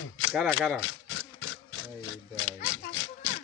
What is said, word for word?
কারা কারা